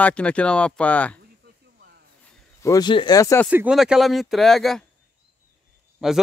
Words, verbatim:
Máquina aqui na Amapá. Hoje, essa é a segunda que ela me entrega. Mas eu